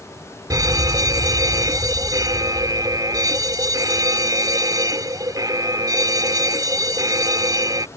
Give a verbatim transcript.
(no speech)